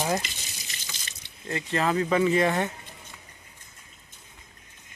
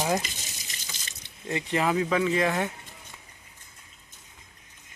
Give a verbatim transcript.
है। एक यहाँ भी बन गया है।